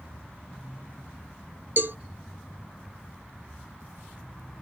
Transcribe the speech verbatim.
(no speech)